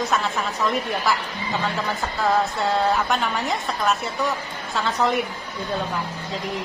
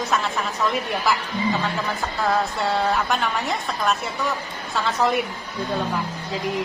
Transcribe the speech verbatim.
sangat-sangat solid ya Pak. Teman-teman se, se apa namanya sekelasnya tuh sangat solid gitu loh Pak. Jadi